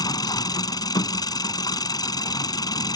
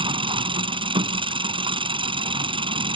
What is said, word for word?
(no speech)